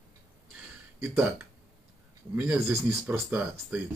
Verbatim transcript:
Итак, у меня здесь неспроста стоит